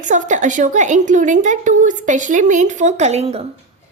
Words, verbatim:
of the Ashoka, including the two specially made for Kalinga.